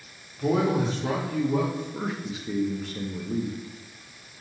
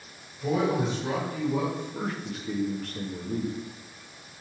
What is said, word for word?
Hoyle has brought you up first this game or some relief.